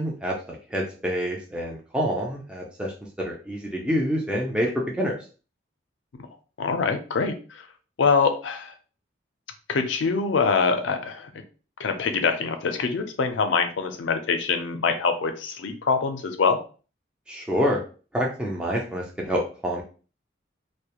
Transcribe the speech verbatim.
Apps like Headspace and Calm have sessions that are easy to use and made for beginners. Well, all right, great. Well, could you, uh, uh, kind of piggybacking off this, could you explain how mindfulness and meditation might help with sleep problems as well? Sure, practicing mindfulness can help calm